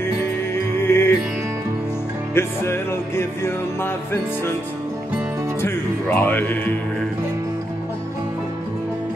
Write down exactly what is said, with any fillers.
Yes, it'll give you my Vincent to ride.